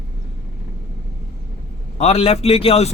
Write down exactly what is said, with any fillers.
और लेफ्ट लेके आओ।